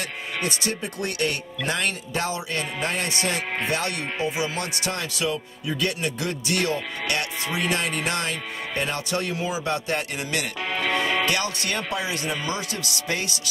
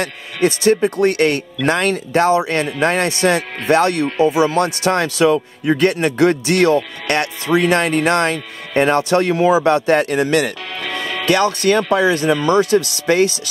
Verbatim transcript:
It's typically a nine dollars and ninety-nine cents value over a month's time, so you're getting a good deal at three ninety-nine, and I'll tell you more about that in a minute. Galaxy Empire is an immersive space